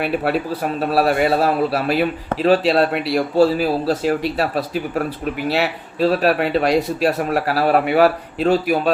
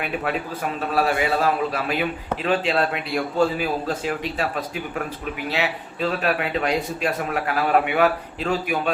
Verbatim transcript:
Point படிப்புக்கு சம்மந்தம் இல்லாத வேலை தான் உங்களுக்கு அமையும். இருபத்தி ஏழாவது பாயிண்ட் எப்போதுமே உங்கள் சேஃப்டிக்கு தான் ஃபஸ்ட்டு ப்ரிஃபரன்ஸ் கொடுப்பீங்க. இருபத்தெட்டாவது பாயிண்ட் வயசு வித்தியாசம் உள்ள கணவர் அமைவார். இருபத்தி ஒன்பது